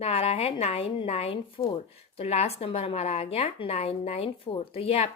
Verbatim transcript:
आ रहा है nine nine four, तो लास्ट नंबर हमारा आ गया नाइन नाइन फोर। तो ये आप